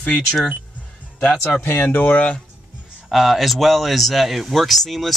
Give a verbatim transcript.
feature. That's our Pandora, uh, as well as uh, it works seamless